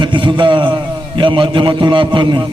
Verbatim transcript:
सुद्धा या माध्यमातून आपण